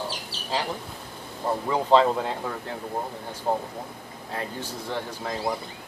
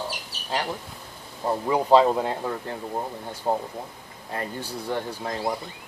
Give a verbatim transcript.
antler, or will fight with an antler at the end of the world and has fought with one, and uses uh, his main weapon.